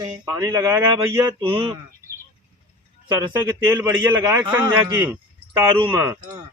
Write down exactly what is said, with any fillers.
पानी लगा रहा भैया तू सरसों के तेल बढ़िया लगा संझा की तारू में